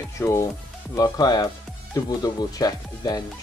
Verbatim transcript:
Make sure, like I have, double double check then